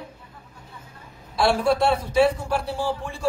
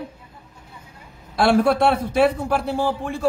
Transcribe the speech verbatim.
A lo mejor tal, si ustedes comparten modo público,